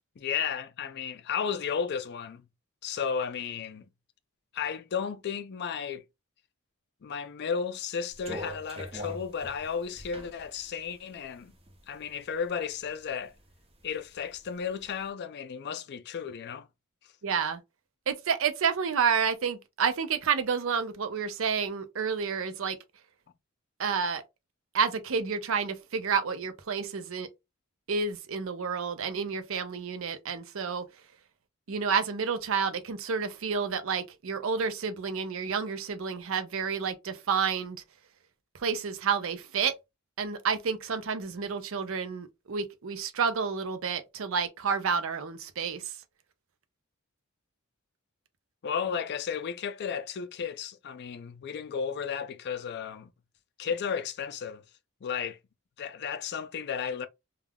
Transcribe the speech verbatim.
Yeah, I mean, I was the oldest one. So, I mean, I don't think my my middle sister had a Sure, lot of pick one. trouble, but I always hear that saying, and I mean, if everybody says that it affects the middle child, I mean, it must be true, you know? Yeah. It's de- it's definitely hard. I think I think it kind of goes along with what we were saying earlier is like uh as a kid you're trying to figure out what your place is in, is in the world and in your family unit. And so, you know, as a middle child, it can sort of feel that like your older sibling and your younger sibling have very like defined places how they fit. And I think sometimes as middle children, we we struggle a little bit to like carve out our own space. Well, like I said, we kept it at two kids. I mean, we didn't go over that because um, kids are expensive. Like that that's something that I learned.